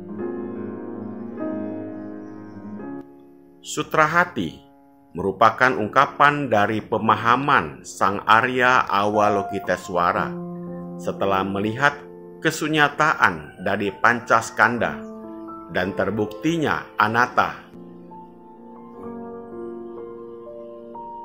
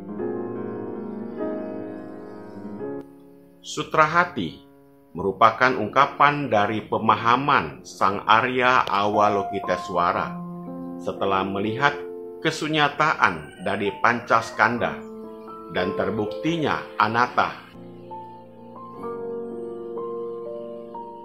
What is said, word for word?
Sutra Hati merupakan ungkapan dari pemahaman Sang Arya Awalokiteswara setelah melihat kesunyataan dari Pancaskanda dan terbuktinya anatta.